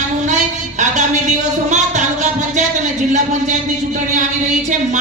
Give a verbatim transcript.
આગામી દિવસોમાં તાલુકા પંચાયત અને જિલ્લા પંચાયતની ચૂંટણી આવી રહી છે।